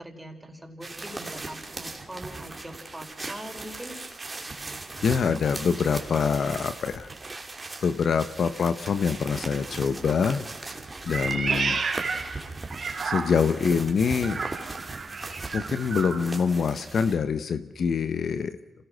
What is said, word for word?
Kerjaan tersebut sih beberapa platform kayak job portal mungkin? Ya ada beberapa apa ya, beberapa platform yang pernah saya coba dan sejauh ini mungkin belum memuaskan dari segi